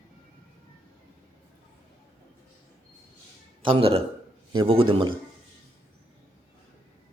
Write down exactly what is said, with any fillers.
थांब जरा हे बघू दे मला.